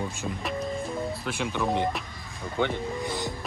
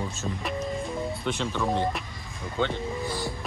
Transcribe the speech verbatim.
В общем, сто с чем-то рублей. Выходит?